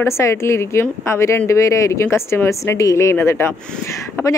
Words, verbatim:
അവിടെ സൈഡിലിരിക്കും. അവർ രണ്ടുപേരായിരിക്കും കസ്റ്റമേഴ്സിനെ ഡീൽ ചെയ്യുന്നത് കേട്ടോ. അപ്പോൾ